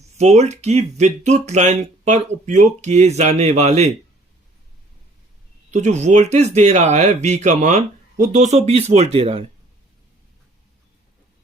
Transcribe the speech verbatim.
Volt की विद्युत line पर उपयोग किए जाने वाले, तो जो वोल्टेज दे रहा है V का मान वो दो सौ बीस वोल्ट दे रहा है।